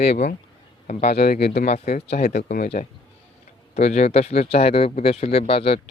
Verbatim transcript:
এবং বাজারে কিন্তু মাছের চাহিদা কমে যায়। তো যেহেতু আসলে চাহিদার প্রতি আসলে বাজার